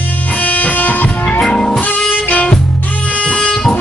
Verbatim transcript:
(no speech)